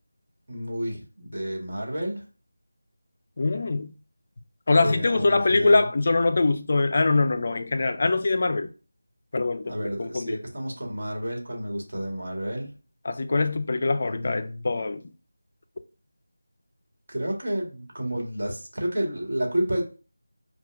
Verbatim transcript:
Uy, de Marvel. Mm. O sea, sí te gustó la película, No. solo no te gustó. el- Ah, no, no, no, no, en general. Ah, no, sí, de Marvel. Perdón, A me, me ver, si ya que confundí. estamos con Marvel, ¿cuál me gusta de Marvel? Así, ¿cuál es tu película favorita de Mm, todas? creo que como las, creo que la culpa